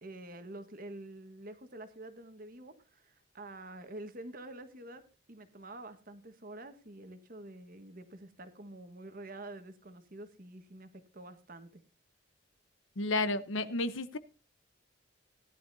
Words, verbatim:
eh, los, el, lejos de la ciudad de donde vivo, a el centro de la ciudad y me tomaba bastantes horas y el hecho de, de pues estar como muy rodeada de desconocidos sí, sí me afectó bastante. Claro, me, me hiciste